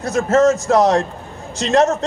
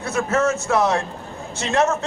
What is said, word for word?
because her parents died. She never